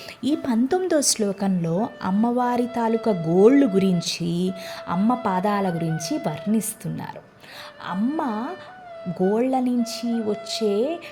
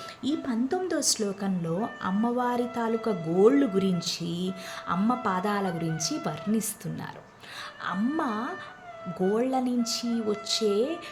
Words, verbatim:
ఈ పంతొమ్మిదో శ్లోకంలో అమ్మవారి తాలూకా గోళ్ళు గురించి, అమ్మ పాదాల గురించి వర్ణిస్తున్నారు. అమ్మ గోళ్ళ నుంచి వచ్చే